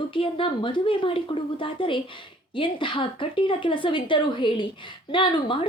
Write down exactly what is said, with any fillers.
ಹುಡುಗಿಯನ್ನು ಮದುವೆ ಮಾಡಿಕೊಡುವುದಾದರೆ ಎಂತಹ ಕಠಿಣ ಕೆಲಸವಿದ್ದರೂ ಹೇಳಿ, ನಾನು ಮಾಡು